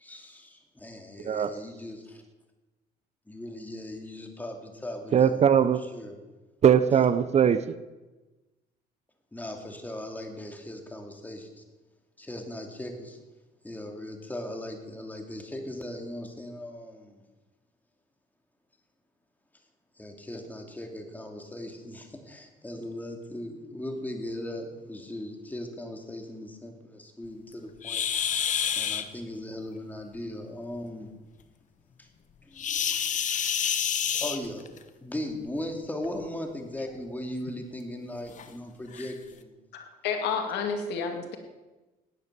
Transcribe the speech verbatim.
Man, yeah, yeah. you just, you really, yeah, you just popped the top. Just conversation. Sure. Just conversation. Nah, for sure. I like that. Chess conversations. Chess, not checkers. Yeah, real talk. I like that. I like that. Check this out. You know what I'm saying? Um, yeah, chess, not checker conversations. That's a lot too. We'll figure it out for sure. Chess conversation is simple and sweet and to the point. And I think it's a hell of an idea. Um, oh yeah. D, when, so what month exactly were you really thinking, like, you know, projecting? In all honesty, I was thinking